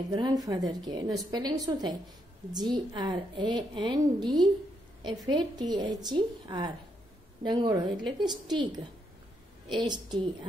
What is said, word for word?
Grandfather કે એનો spelling શું થાય? જી R A N D F A T H E R. ડંગોળો એટલે કે સ્ટીક, એસ ટી